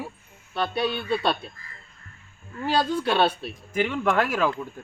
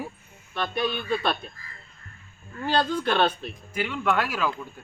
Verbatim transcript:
Tatya is Tatya मी आजच घर असतंय तरी पण बघा की राव कुठेतरी